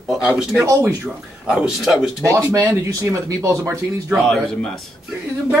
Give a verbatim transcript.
Well, I was. You're always drunk. I was. I was. Taking... Boss man, did you see him at the Meatballs and Martinis drunk? Oh, right? He was a mess.